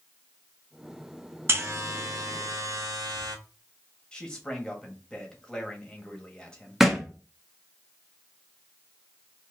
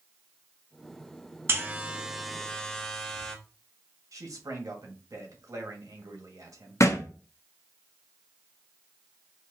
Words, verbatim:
She sprang up in bed, glaring angrily at him.